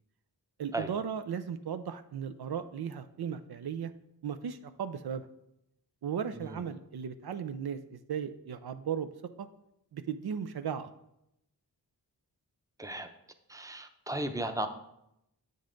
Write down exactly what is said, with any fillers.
أيوه. الإدارة لازم توضّح إن الآراء ليها قيمة فعلية وما فيش عقاب بسببها، وورش إمم. العمل اللي بتعلّم الناس إزاي يعبّروا بثقة بتدّيهم شجاعة أكتر. فهمت. طيب يعني